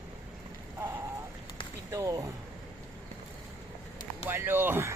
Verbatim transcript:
Ah, pito. Walo.